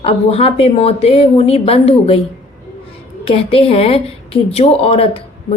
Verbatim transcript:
अब वहाँ पे मौतें होनी बंद हो गई। कहते हैं कि जो औरत